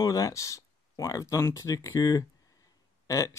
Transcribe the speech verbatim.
So that's what I've done to the queue. It